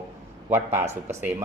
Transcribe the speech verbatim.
วัดป่าสุกเกษม